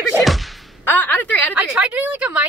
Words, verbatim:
Two. Uh, out of three, out of three. I tried doing like a mind